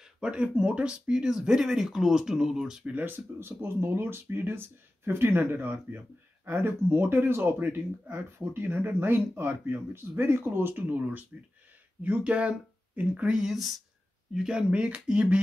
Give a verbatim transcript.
But if motor speed is very, very close to no load speed, let's suppose no load speed is fifteen hundred R P M, and if motor is operating at fourteen oh nine R P M, which is very close to no load speed, you can increase, you can make E B